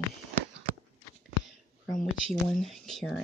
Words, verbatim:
from Witchy One Karen.